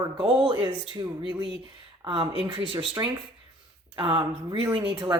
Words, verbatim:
Our goal is to really um, increase your strength. Um, you really need to let